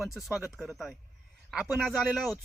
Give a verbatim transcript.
स्वागत करत आहे. आपण आज आलेलो आहोत